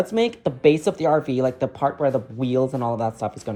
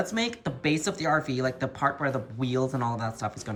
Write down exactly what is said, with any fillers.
Let's make the base of the R V, like the part where the wheels and all of that stuff is going to